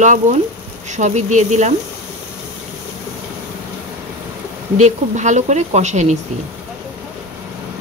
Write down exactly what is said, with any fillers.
লবণ সবই দিয়ে দিলাম, দিয়ে খুব ভালো করে কষায় নিছি।